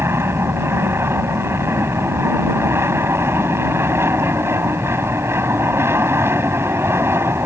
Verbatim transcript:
(no speech)